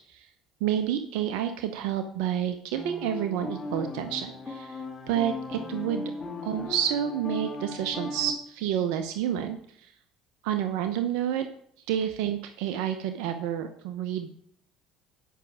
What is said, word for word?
Maybe A I could help by giving everyone equal attention, but it would also make decisions feel less human. On a random note, do you think A I could ever read